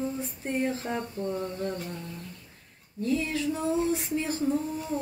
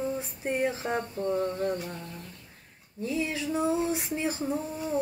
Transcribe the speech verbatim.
Стиха повела, ніжно усміхнула.